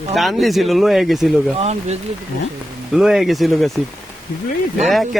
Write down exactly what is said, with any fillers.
টান দিছিল লয়ে গেছিল লয়ে গেছিল গা সিট